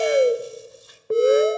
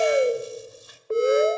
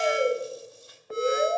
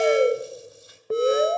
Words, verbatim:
(no speech)